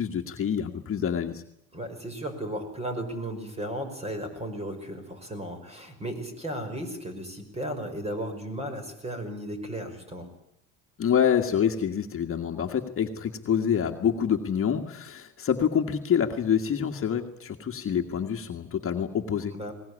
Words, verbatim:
plus de tri, un peu plus d'analyse. Ouais, c'est sûr que voir plein d'opinions différentes, ça aide à prendre du recul, forcément, hein. Mais est-ce qu'il y a un risque de s'y perdre et d'avoir du mal à se faire une idée claire, justement? Ouais, ce risque existe évidemment. Ben, en fait, être exposé à beaucoup d'opinions, ça peut compliquer la prise de décision, c'est vrai, surtout si les points de vue sont totalement opposés. Bah